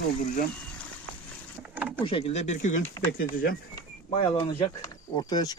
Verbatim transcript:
dolduracağım. Bu şekilde bir iki gün bekleteceğim. Mayalanacak. Ortaya çıkan